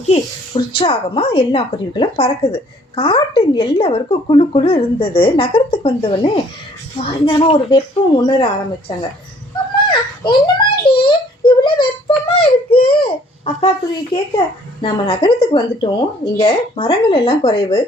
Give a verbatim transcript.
உற்சாகமாக எல்லா குருவிகளும் பறக்குது. காட்டின் எல்லாருக்கும் குழு குழு இருந்தது. நகரத்துக்கு வந்தவொடனே பயங்கரமாக ஒரு வெப்பம் உணர ஆரம்பித்தாங்க. அம்மா என்னம்மா இவ்வளோ வெப்பமாக இருக்குது? அக்கா குருவி கேட்க, நம்ம நகரத்துக்கு வந்துட்டோம், இங்கே மரங்கள் எல்லாம் குறைவு,